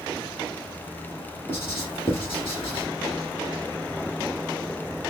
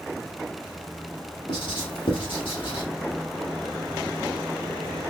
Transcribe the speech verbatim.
(no speech)